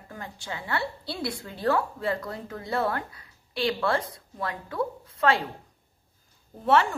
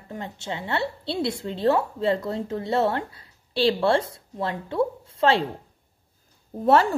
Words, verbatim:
To my channel. In this video we are going to learn tables one to five. one